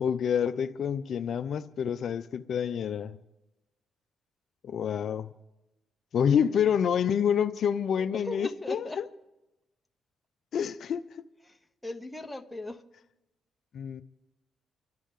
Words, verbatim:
O quedarte con quien amas, pero sabes que te dañará. Wow. Oye, pero no hay ninguna opción buena en esta. Elige rápido. Mm,